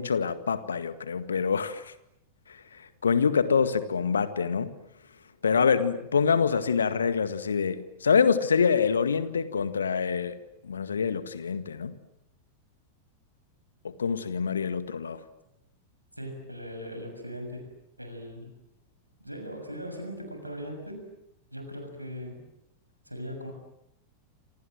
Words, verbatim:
mucho la papa, yo creo, pero con yuca todo se combate, ¿no? Pero a ver, pongamos así las reglas, así de... Sabemos que sería el oriente contra el... Bueno, sería el occidente, ¿no? ¿O cómo se llamaría el otro lado? Sí, el, el- el occidente. El, sí, occidente, occidente contra oriente, yo creo que sería como